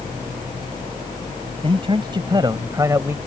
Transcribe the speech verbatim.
Then he turned to Geppetto and cried out weakly,